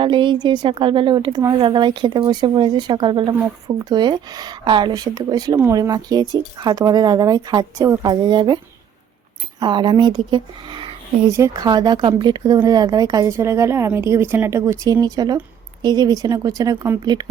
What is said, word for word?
তাহলে এই যে সকালবেলা উঠে তোমার দাদাভাই খেতে বসে পড়েছে। সকালবেলা মুখ ফুক ধুয়ে আর আলু সেদ্ধ করেছিল, মুড়ি মাখিয়েছি, খা তোমাদের দাদাভাই খাচ্ছে, ও কাজে যাবে। আর আমি এদিকে এই যে খাওয়া দাওয়া কমপ্লিট করে তোমাদের দাদাভাই কাজে চলে গেল, আর আমি এদিকে বিছানাটা গুছিয়ে নিই। চলো এই যে বিছানা গোছানো কমপ্লিট